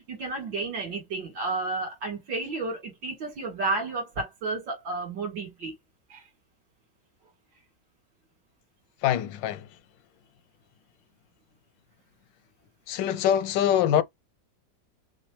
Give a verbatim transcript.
you cannot gain anything. Uh, and failure, it teaches you value of success uh, more deeply. Fine, fine. So let's also not